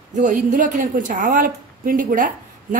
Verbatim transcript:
ఇదిగో ఇందులోకి నేను కొంచెం ఆవాల పిండి కూడా